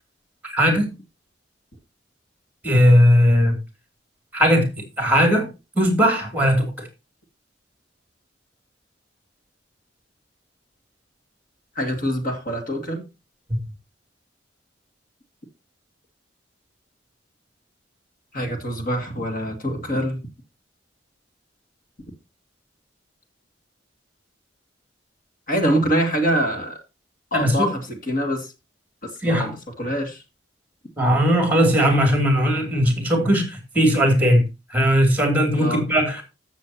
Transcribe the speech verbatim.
حاجة آه، حاجة حاجة تذبح ولا تؤكل. حاجة تذبح ولا تؤكل. حاجة تذبح ولا تؤكل. عادي، أنا ممكن أي حاجة أنا أقطعها سوق بسكينة بس. بس في ما حق. بس ما أكلهاش. آه خلاص يا عم، عشان ما نقعد- نشكش في سؤال تاني. آه، السؤال ده انت ممكن اه بقى